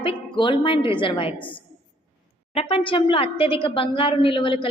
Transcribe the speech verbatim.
Topic gold mine reservoirs. ప్రపంచంలో అత్యధిక బంగారు నిల్వలు